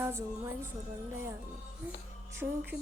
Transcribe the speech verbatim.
Razı olmak zorunda yani. Çünkü